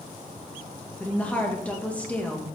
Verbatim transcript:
But in the heart of Douglasdale,